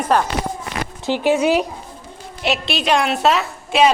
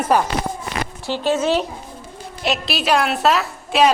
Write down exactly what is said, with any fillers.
ਠੀਕ ਹੈ ਜੀ, ਇੱਕ ਹੀ ਚਾਂਸ ਆ। ਧਿਆਨ